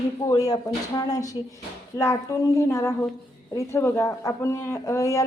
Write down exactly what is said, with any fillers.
ही पोळी आपण छान अशी लाटून घेणार आहोत. तर इथं बघा आपण या